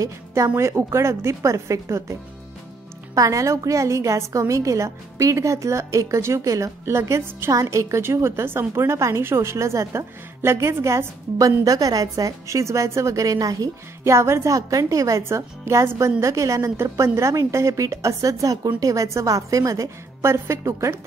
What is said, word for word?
त्यामुळे उकड अगदी परफेक्ट होते। पाण्याला उकळी आली, गॅस कमी केला, पीठ घातलं, एकजीव केलं, लगेच छान एकजीव होतं, संपूर्ण पाणी शोषलं जातं। लगेच गॅस बंद करायचा आहे, शिजवायचं वगैरे नाही। यावर झाकण ठेवायचं, गॅस बंद केल्यानंतर पंधरा मिनिटं हे पीठ असंच झाकून ठेवायचं वाफेमध्ये, परफेक्ट उकड